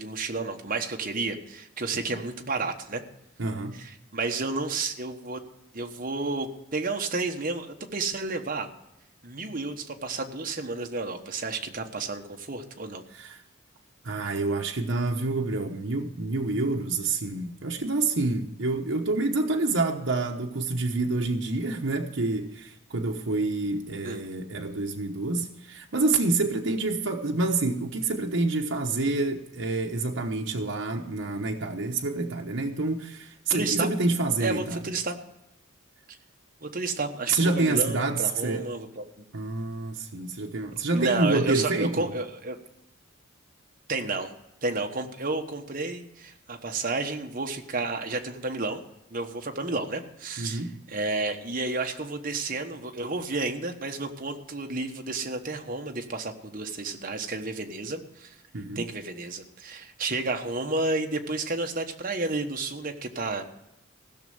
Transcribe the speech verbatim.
de mochilão, não. Por mais que eu queria, porque eu sei que é muito barato, né? Aham. Mas eu não sei, eu vou, eu vou pegar uns trens mesmo. Eu tô pensando em levar mil euros pra passar duas semanas na Europa. Você acha que dá pra passar no conforto ou não? Ah, eu acho que dá, viu, Gabriel? Mil, mil euros, assim. Eu acho que dá sim. Eu, eu tô meio desatualizado da, do custo de vida hoje em dia, né? Porque quando eu fui, é, era dois mil e doze. Mas assim, você pretende. fa- Mas assim, o que que você pretende fazer é, exatamente lá na, na Itália? Você vai pra Itália, né? Então, assim, o que você Turistar. pretende fazer É, na vou vou Itália? turistar. Vou turistar. Acho que Você eu vou já pra tem as Milão, vou pra cidades que você. Roma, vou pra... Ah, sim. Você já tem, você já tem um Não, eu, eu roteiro só. Eu, com- feito? eu, eu- tem não. Tem não. Eu comp- eu comprei a passagem, vou ficar. Já tô indo pra Milão. Meu voo foi pra Milão, né? Uhum. É, e aí eu acho que eu vou descendo. vou- Eu vou ver ainda, mas meu ponto ali, vou descendo até Roma. Devo passar por duas, três cidades. Quero ver Veneza. Tem que Uhum. ver Veneza. Chega a Roma e depois quero uma cidade praiana ali do sul, né? Porque tá.